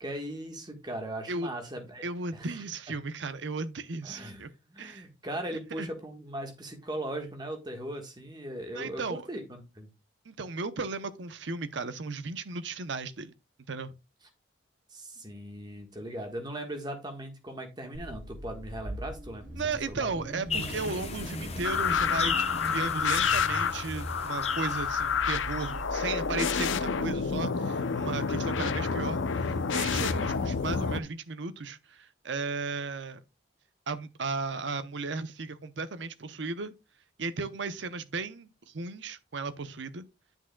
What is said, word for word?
Que é isso, cara, eu acho Eu, massa. eu É- odeio esse filme, cara. Eu odeio esse filme. Cara, ele puxa para um mais psicológico, né? O terror, assim, Não, eu, eu então, curti quando fez. então, o meu problema com o filme, cara, são os vinte minutos finais dele, entendeu? Sim, tô ligado. Eu não lembro exatamente como é que termina, não. Tu pode me relembrar se tu lembra, se tu Não, souber então, é também? porque ao longo do filme inteiro você vai, tipo, criando lentamente uma coisa assim, um terror, sem aparecer muita coisa, só uma questão cada vez pior. E nos últimos mais ou menos vinte minutos, é, a, a, a mulher fica completamente possuída, e aí tem algumas cenas bem ruins com ela possuída.